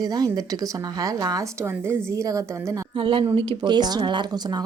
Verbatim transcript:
இதுதான் இந்த ட்ரிக்கு சொன்னாங்க. லாஸ்ட் வந்து ஜீரகத்தை வந்து நல்லா நுணுக்கி போட்டு டேஸ்ட் நல்லாயிருக்கும் சொன்னாங்க.